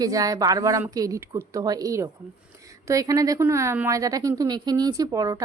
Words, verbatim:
যায়, বারবার আমাকে এডিট করতে হয় এই রকম। তো এখানে দেখুন ময়দাটা কিন্তু মেখে নিয়েছি, পরোটা